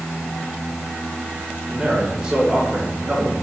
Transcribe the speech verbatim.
From there, I saw it offering heavily.